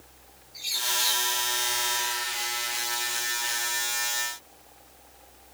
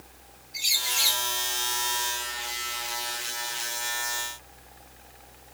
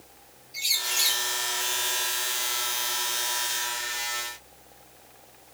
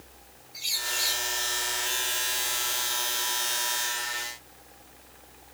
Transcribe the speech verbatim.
(no speech)